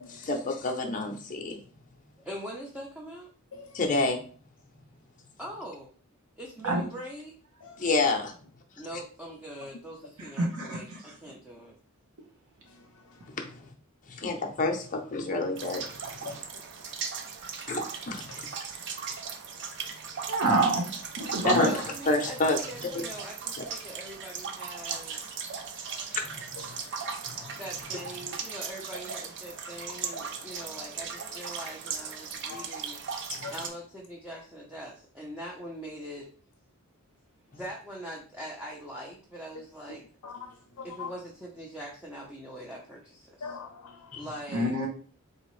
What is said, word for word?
the Book of Anansi. And when does that come out? Today. Oh, it's Mary Brady? Yeah. Nope, I'm good. Those are too young for me. I can't do it. Yeah, the first book was really good. Oh. That was the first book. That thing, you know, everybody has that thing, and, you know, like, I just realized when I was reading, I love Tiffany Jackson to death, and that one made it, that one I, I, I liked, but I was like, if it wasn't Tiffany Jackson, I'd be annoyed I purchased this. Like, mm-hmm.